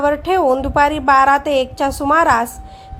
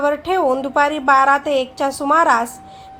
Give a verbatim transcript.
वर ठेवून दुपारी बारा ते एकच्या सुमारास